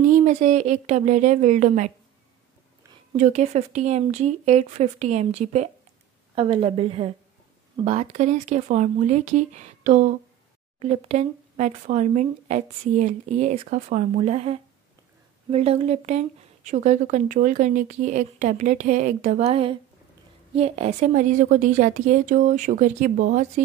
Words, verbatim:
इन्हीं में से एक टैबलेट है विल्डोमेट, जो कि fifty M G eight fifty M G पे अवेलेबल है। बात करें इसके फार्मूले की तो विल्डोग्लिप्टिन मेटफॉर्मिन एच सी एल ये इसका फार्मूला है। विल्डोग्लिप्टिन शुगर को कंट्रोल करने की एक टैबलेट है, एक दवा है। ये ऐसे मरीज़ों को दी जाती है जो शुगर की बहुत सी